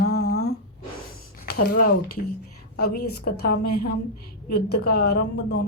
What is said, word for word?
थर्रा उठी। अभी इस कथा में हम युद्ध का आरंभ दोनों